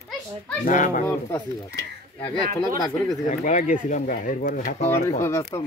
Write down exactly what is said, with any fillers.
না করতাছি আগে খোলা বাগ করে গেছি একবার গেছিলাম গা এরপর হাতে